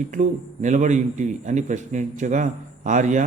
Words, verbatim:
ఇట్లు నిలబడి ఉంటివి అని ప్రశ్నించగా ఆర్య